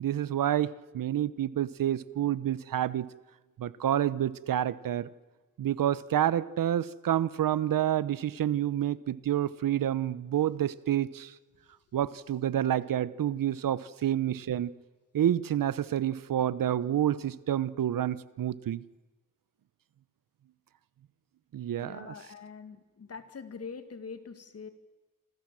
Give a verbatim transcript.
This is why many people say school builds habits, but college builds character. Because characters come from the decision you make with your freedom. Both the stage works together like a two gears of same mission, each necessary for the whole system to run smoothly. Yeah, Yes. and that's a great way to say